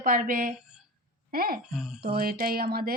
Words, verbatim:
পারবে। হ্যাঁ, তো এটাই আমাদের